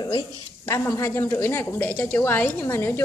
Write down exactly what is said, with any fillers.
rưỡi. Ba mầm hai trăm rưỡi này cũng để cho chú ấy, nhưng mà nếu chú